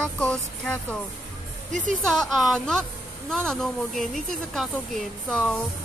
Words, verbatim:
Rocco's Castle. This is a uh, not not a normal game. This is a castle game. So